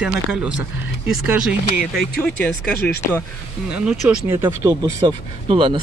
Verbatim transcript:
на колесах. И скажи ей, этой тете, скажи, что ну чё ж нет автобусов. Ну ладно,